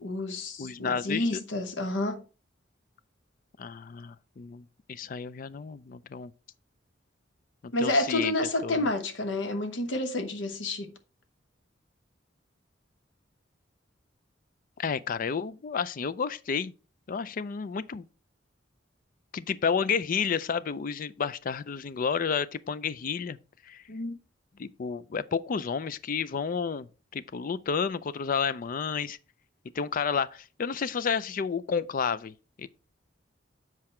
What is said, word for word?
Os Os nazistas? nazistas, aham. Ah, não, isso aí eu já não, não tenho, não Mas tenho é tudo ciência nessa sobre. temática, né? É muito interessante de assistir. É, cara, eu, assim, eu gostei. Eu achei mu- muito que, tipo, é uma guerrilha, sabe? Os Bastardos Inglórios é tipo uma guerrilha. Hum. Tipo, é poucos homens que vão, tipo, lutando contra os alemães. E tem um cara lá. Eu não sei se você assistiu o Conclave. E-